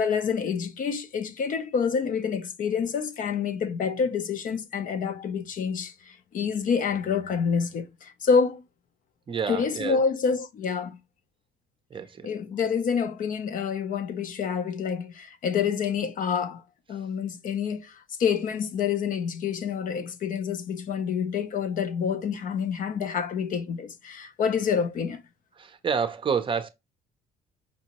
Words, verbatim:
Well as an education, educated person with an experiences can make the better decisions and adapt to be changed easily and grow continuously. So Yeah, today's yes, world says, yeah, yes, yes. if there is any opinion uh, you want to be shared with, like if there is any uh, uh means any statements, there is an education or experiences, which one do you take, or that both in hand in hand they have to be taking place? What is your opinion? Yeah, of course. As